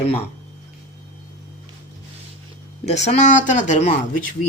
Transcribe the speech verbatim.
Dharma. The Sanatana Dharma which we